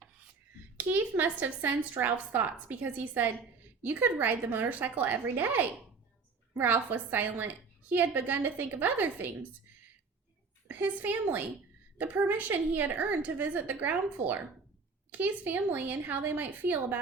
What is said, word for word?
Keith must have sensed Ralph's thoughts because he said, "You could ride the motorcycle every day." Ralph was silent. He had begun to think of other things. His family, the permission he had earned to visit the ground floor, Keith's family and how they might feel about